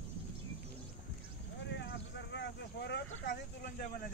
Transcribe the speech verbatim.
Aduh, karena foto kasih turun zaman aja.